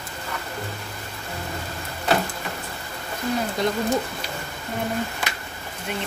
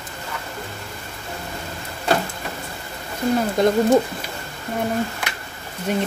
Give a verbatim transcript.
Senang kalau bubuk yang jengi